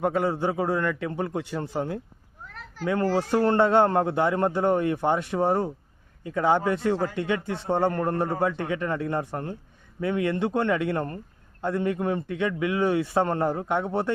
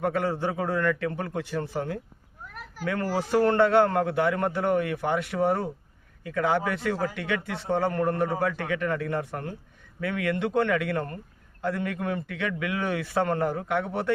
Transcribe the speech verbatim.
పక్కల రుద్రకోడు అనే టెంపుల్కి వచ్చినాం స్వామి. మేము వస్తూ ఉండగా మాకు దారి మధ్యలో ఈ ఫారెస్ట్ వారు ఇక్కడ ఆపేసి ఒక టికెట్ తీసుకోవాలా, మూడు వందల రూపాయలు టికెట్ అని అడిగినారు స్వామి. మేము ఎందుకు అని అడిగినాము. అది మీకు మేము టికెట్ బిల్లు ఇస్తామన్నారు. కాకపోతే